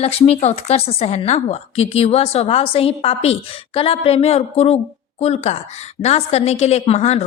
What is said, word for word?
लक्ष्मी का उत्कर्ष सहन न हुआ, क्योंकि वह स्वभाव से ही पापी, कला प्रेमी और कुरु कुल का नाश करने के लिए एक महान